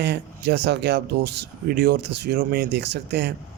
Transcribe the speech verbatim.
हैं, जैसा कि आप दोस्त वीडियो और तस्वीरों में देख सकते हैं।